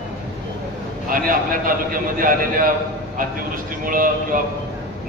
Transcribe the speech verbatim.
आणि आपल्या तालुक्यामध्ये आलेल्या अतिवृष्टीमुळं किंवा